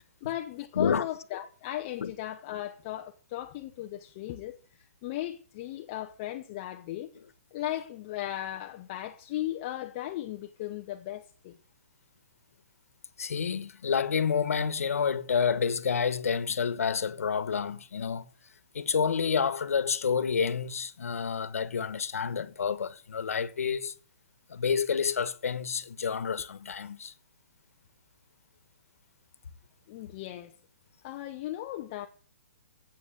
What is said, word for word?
But because of that, I ended up uh, ta- talking to the strangers, made three uh, friends that day. Like uh, battery uh, dying became the best thing. See, lucky moments, you know, it uh, disguise themselves as a problem. You know, it's only after that story ends uh, that you understand that purpose. You know, life is basically suspense genre sometimes. Yes. Uh, you know that.